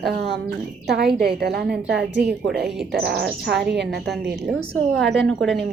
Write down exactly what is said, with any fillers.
ತಾಯಿದೆ ಆಯ್ತಲ್ಲ, ನಂತರ ಅಜ್ಜಿಗೆ ಕೂಡ ಈ ಥರ ಸಾರಿಯನ್ನು ತಂದಿದ್ಲು. ಸೊ ಅದನ್ನು ಕೂಡ ನಿಮ್ಗೆ